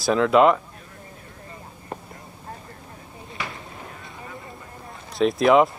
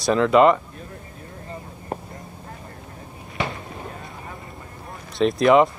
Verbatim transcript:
Center dot. Safety off.